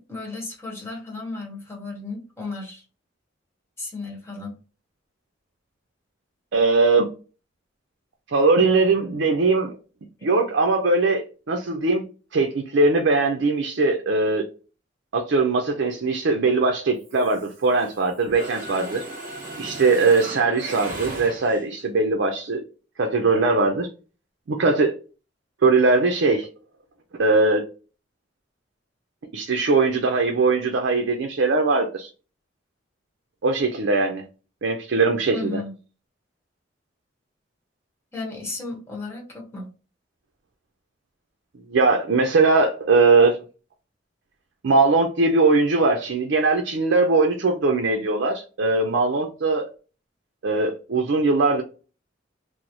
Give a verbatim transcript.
Böyle sporcular falan var mı favorinin? Onlar isimleri falan. Ee, Favorilerim dediğim yok ama böyle nasıl diyeyim tekniklerini beğendiğim işte e, atıyorum masa tenisinde işte belli başlı teknikler vardır. Forehand vardır, backhand vardır. İşte e, servis vardır vesaire işte belli başlı kategoriler vardır. Bu kategorilerde şey e, işte şu oyuncu daha iyi, bu oyuncu daha iyi dediğim şeyler vardır. O şekilde yani. Benim fikirlerim bu Hı şekilde. hı. Yani isim olarak yok mu? Ya mesela e, Malong diye bir oyuncu var Çinli. Genelde Çinliler bu oyunu çok domine ediyorlar. E, Malong da e, uzun yıllardır